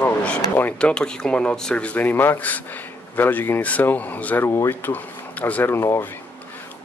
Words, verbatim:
Hoje. Ó, então tô aqui com o manual de serviço da Animax, vela de ignição zero oito a zero nove.